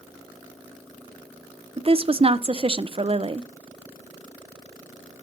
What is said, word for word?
But this was not sufficient for Lily.